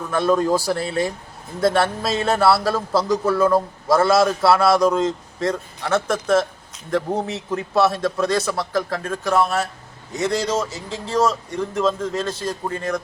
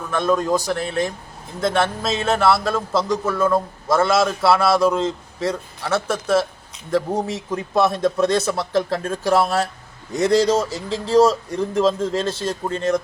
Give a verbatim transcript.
நல்லொரு யோசனையிலே இந்த நன்மையில நாங்களும் பங்கு கொள்ளணும். வரலாறு காணாத ஒரு பேர் அனர்த்தத்தை இந்த பூமி குறிப்பாக இந்த பிரதேச மக்கள் கண்டிருக்கிறாங்க. ஏதேதோ எங்கெங்கேயோ இருந்து வந்து வேலை செய்யக்கூடிய நேரத்தில்